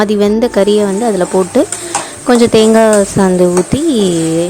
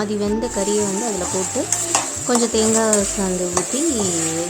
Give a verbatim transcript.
அது வெந்த கறியை வந்து அதில் போட்டு கொஞ்சம் தேங்காய் சாந்து ஊற்றி